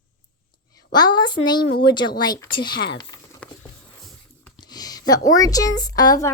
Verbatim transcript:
What last name would you like to have? The origins of